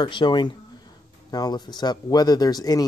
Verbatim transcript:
Start showing, now I'll lift this up, whether there's any